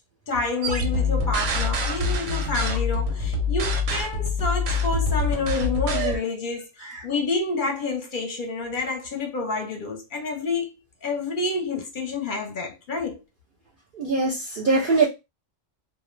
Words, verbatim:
time, maybe with your partner, maybe with your family, you know, you can search for some, you know, remote villages within that hill station, you know, that actually provide you those. And every every hill station have that, right? Yes, definitely.